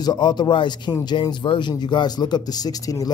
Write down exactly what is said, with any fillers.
This is an authorized King James version. You guys look up the sixteen eleven.